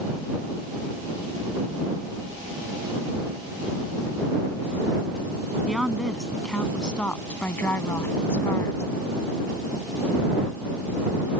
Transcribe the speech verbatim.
Beyond this, the count was stopped by dry rot and fire.